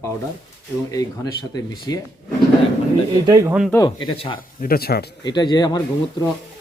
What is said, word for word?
powder এবং এই ঘনের সাথে মিশিয়ে, হ্যাঁ এটাই ঘন, তো এটা ছাড়, এটা ছাড়, এটা যে আমার গোমূত্র